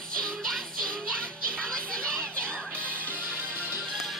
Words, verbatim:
新娘新娘一把我是美酒。